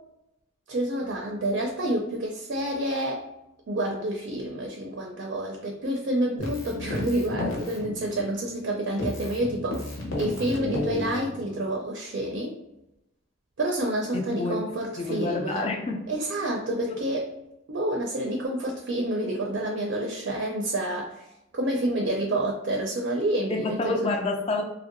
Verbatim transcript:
Ce ne sono tante. In realtà io più che serie guardo i film cinquanta volte. Più il film è brutto più lo riguardo, tendenza cioè non so se capita anche a te, ma io tipo i film di Twilight li trovo osceni, però sono una E sorta di tu comfort li vuoi film. guardare. Esatto, perché boh, una serie di comfort film mi ricorda la mia adolescenza, come i film di Harry Potter, sono lì e E mi metto cosa di so guarda sta